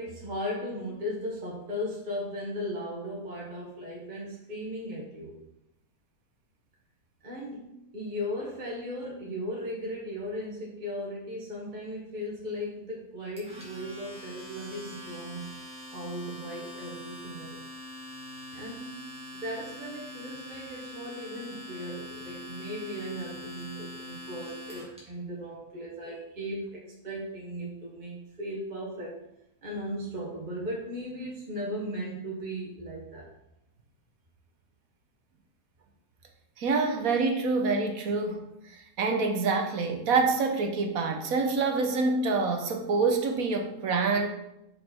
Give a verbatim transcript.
It's hard to notice the subtle stuff than the louder part of life and screaming at you. And your failure, your regret, your insecurity, sometimes it feels like the quiet voice of self love is drowned out by everything else. And that's when it feels like it's not even fair. Like maybe I have been got it in the wrong place. I keep expecting it to make feel perfect and unstoppable, but maybe it's never meant to be like that. Yeah, very true, very true. And exactly, that's the tricky part. Self love isn't uh, supposed to be a grand